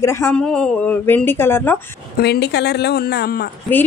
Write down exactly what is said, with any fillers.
గ్రహము వెండి కలర్లో వెండి కలర్లో ఉన్న అమ్మ.